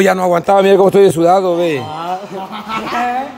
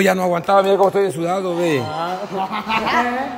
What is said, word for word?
Ya no aguantaba, mira cómo estoy sudado, ve.